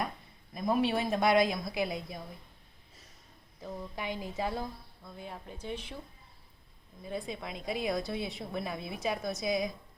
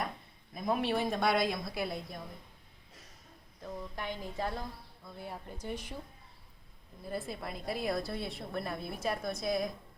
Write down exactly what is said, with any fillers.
ને મમ્મી હોય ને તો બાર વાગ્યામાં હકેલાઈ ગયા હોય. તો કાંઈ નહીં, ચાલો હવે આપણે જઈશું અને રસોઈ પાણી કરીએ. હવે જોઈએ શું બનાવીએ. વિચાર તો છે